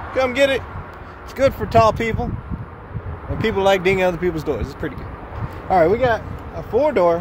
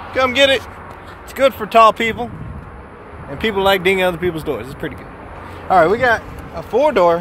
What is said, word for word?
Come get it. It's good for tall people. And people like dinging other people's doors. It's pretty good. All right, we got a four door.